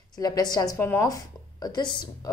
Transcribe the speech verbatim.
So Laplace transform of this